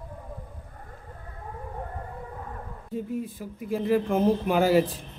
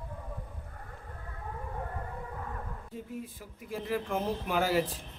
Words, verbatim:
BJP শক্তি কেন্দ্রের প্রমুখ মারা গেছে।